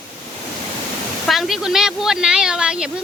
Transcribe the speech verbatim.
ฟังที่คุณแม่พูดนะระวังอย่าเพิ่ง